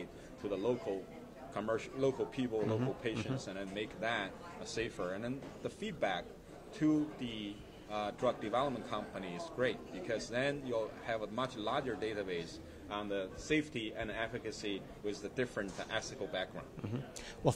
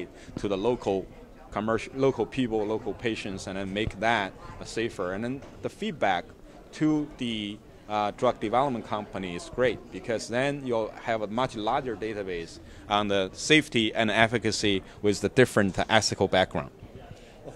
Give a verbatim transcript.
to the local commercial, local people, mm-hmm. local patients, mm-hmm. and then make that safer. And then the feedback to the uh, drug development company is great, because then you'll have a much larger database on the safety and efficacy with the different ethical background. Mm-hmm. Well,